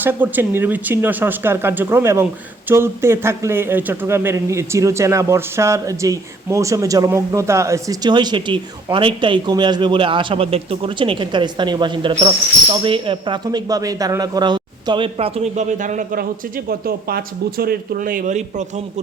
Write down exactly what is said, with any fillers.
আশা করছেন নিরবিচ্ছিন্ন সংস্কার কার্যক্রম এবং চলতে থাকলে চট্টগ্রামের চিরচেনা বর্ষার যেই মৌসুমে জলমগ্নতা সৃষ্টি হয় সেটি অনেকটাই কমে আসবে বলে আশাবাদ ব্যক্ত করেছেন এখানকার স্থানীয় বাসিন্দারা। তবে প্রাথমিকভাবে ধারণা করা তবে প্রাথমিকভাবে ধারণা করা হচ্ছে যে গত পাঁচ বছরের তুলনায় এবারই প্রথম